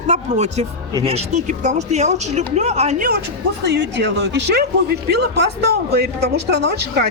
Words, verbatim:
напротив. Две штуки, потому что я очень люблю, а они очень вкусно ее делают. Еще я купила пасту Away, потому что она очень качественная.